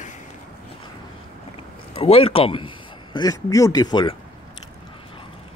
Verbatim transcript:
Welcome. It's beautiful.